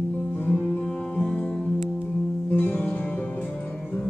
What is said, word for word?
(no speech)